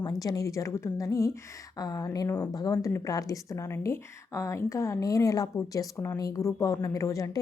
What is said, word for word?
మంచి అనేది జరుగుతుందని నేను భగవంతుని ప్రార్థిస్తున్నానండి. ఇంకా నేను ఎలా పూజ చేసుకున్నాను ఈ గురు పౌర్ణమి రోజు అంటే